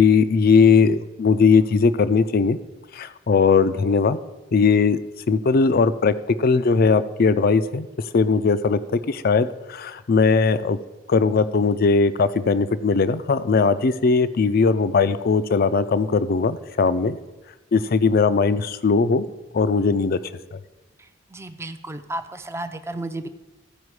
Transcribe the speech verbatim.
कि ये मुझे ये चीज़ें करनी चाहिए और धन्यवाद। ये सिंपल और प्रैक्टिकल जो है आपकी एडवाइस है, इससे मुझे ऐसा लगता है कि शायद मैं अ, करूँगा तो मुझे काफ़ी बेनिफिट मिलेगा। हाँ, मैं आज ही से टीवी और मोबाइल को चलाना कम कर दूँगा शाम में, जिससे कि मेरा माइंड स्लो हो और मुझे नींद अच्छे से आए। जी, बिल्कुल, आपको सलाह देकर मुझे भी